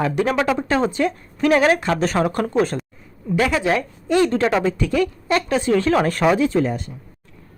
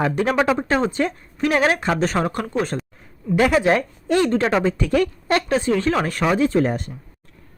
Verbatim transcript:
আর দুই নম্বর টপিকটা হচ্ছে ভিনেগারের খাদ্য সংরক্ষণ কৌশল। দেখা যায় এই দুটা টপিক থেকে একটা সৃজনশীল অনেক সহজেই চলে আসে।